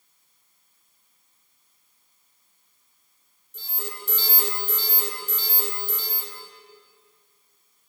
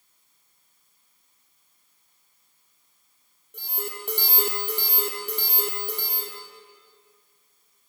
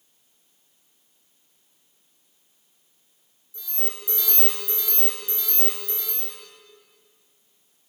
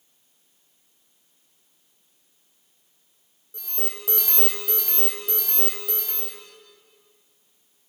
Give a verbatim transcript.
(no speech)